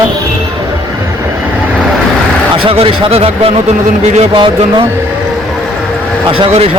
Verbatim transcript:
আশা করি সাথে থাকবা নতুন নতুন ভিডিও পাওয়ার জন্য। আশা করি